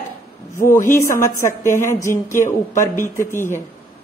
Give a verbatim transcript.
वो ही समझ सकते हैं जिनके ऊपर बीतती है।